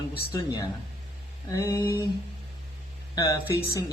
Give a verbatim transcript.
ang gusto niya ay uh, facing